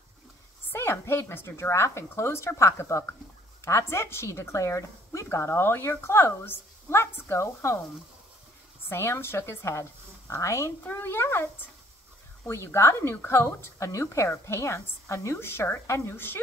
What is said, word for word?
Sam paid Mister Giraffe and closed her pocketbook. "That's it," she declared. "We've got all your clothes. Let's go home." Sam shook his head. "I ain't through yet." "Well, you got a new coat, a new pair of pants, a new shirt, and new shoes.